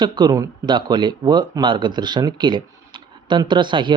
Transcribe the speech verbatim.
करून दाखवले व मार्गदर्शन केले. तंत्रसाह्य